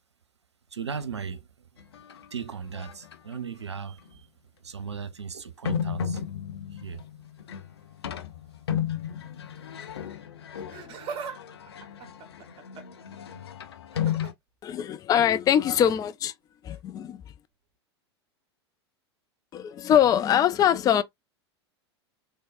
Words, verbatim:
So that's my take on that. I don't know if you have some other things to point out here. All right, thank you so much. So I also have some